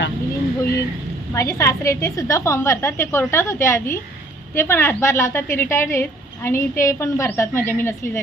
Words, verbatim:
मिलिंद भोईर माझे सासरे ते सुद्धा फॉर्म भरतात. ते कोर्टात होते आधी, ते पण हातभार लावतात. ते रिटायर्ड आहेत आणि ते पण भरतात म्हणजे मी नसली